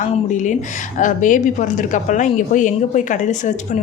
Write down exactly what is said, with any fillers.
வாங்க முடியலேன்னு பேபி பிறந்திருக்கப்பெல்லாம் இங்கே போய் எங்கே போய் கடையில் சர்ச் பண்ணி